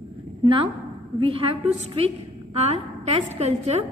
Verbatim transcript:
Now we have to streak our test culture